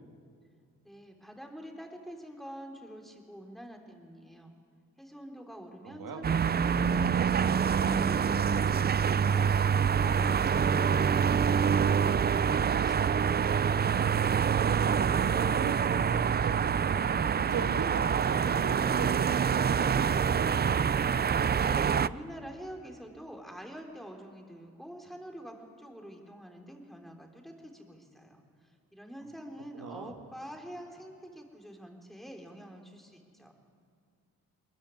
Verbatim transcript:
네, 바닷물이 따뜻해진 건 주로 지구 온난화 때문이에요. 해수 온도가 그런 오르면 거야? 천연기념 우리나라 해역에서도 아열대 어종이 늘고 산호류가 북쪽으로 이동하는 등 변화가 뚜렷해지고 있어요. 이런 아, 현상은 그렇구나. 어업과 해양 생태계 구조 전체에 영향을 줄 수 있죠.